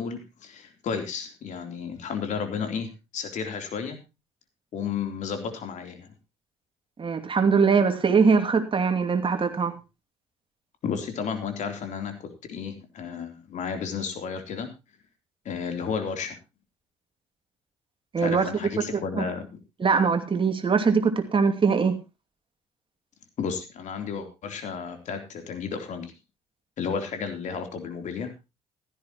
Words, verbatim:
نقول كويس، يعني الحمد لله ربنا إيه، ساترها شوية ومضبّطها معايا يعني. آآ الحمد لله، بس إيه هي الخطة يعني اللي أنت حاططها؟ بُصّي طبعًا هو أنتِ عارفة إن أنا كنت إيه، آآ معايا business صغير كده، آآ اللي هو الورشة. مش هي عارف الورشة أنا دي حكيت كنت لِك بت والّا لأ ما قُلتليش، الورشة دي كنت بتعمل فيها إيه؟ بُصّي، أنا عندي ورشة بتاعة تنجيد أفرنجي، اللي هو الحاجة اللي ليها علاقة بالموبيليا.